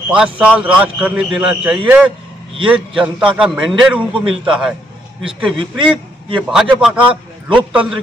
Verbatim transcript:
पाँच साल राज करने देना चाहिए, ये जनता का मैंडेट उनको मिलता है। इसके विपरीत ये भाजपा का लोकतंत्र